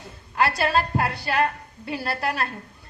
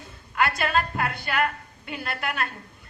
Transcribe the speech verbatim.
आचरणात फारशा भिन्नता नाही.